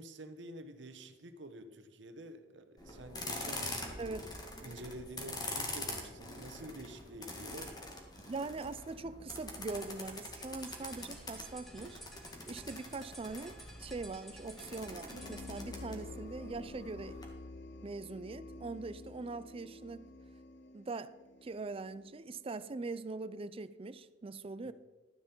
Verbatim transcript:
Sistemde yine bir değişiklik oluyor Türkiye'de. Sen evet. incelediğini nasıl bir değişikliğe gidiyor? Yani aslında çok kısa gördüm ben. Şu an sadece taslakmış. İşte birkaç tane şey varmış, opsiyon varmış. Mesela bir tanesinde yaşa göre mezuniyet. Onda işte on altı yaşındaki öğrenci isterse mezun olabilecekmiş. Nasıl oluyor?